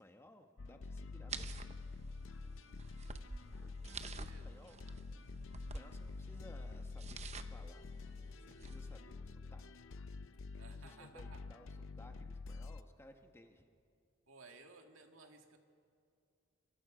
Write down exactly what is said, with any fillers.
Espanhol, dá pra se virar bem. Espanhol, espanhol você não precisa saber o que falar, você precisa saber o sotaque. Você vai editar o sotaque do espanhol, os caras te entendem. Pô, eu não arrisco